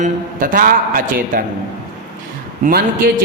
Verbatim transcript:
तथा अचेतन। मन के